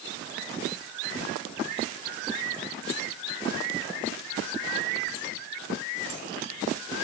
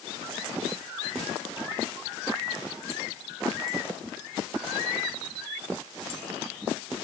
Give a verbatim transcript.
(no speech)